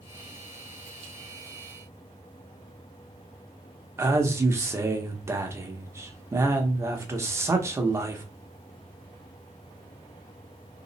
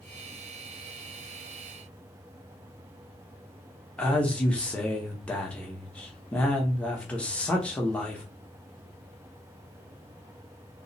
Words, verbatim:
As you say at that age, and after such a life,